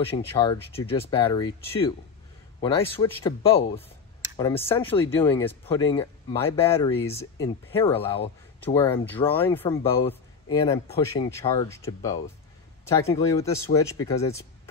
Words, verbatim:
pushing charge to just battery two. When I switch to both, what I'm essentially doing is putting my batteries in parallel to where I'm drawing from both and I'm pushing charge to both. Technically with this switch, because it's